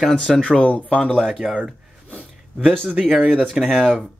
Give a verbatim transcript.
kind of central Fond du Lac yard. This is the area that's going to have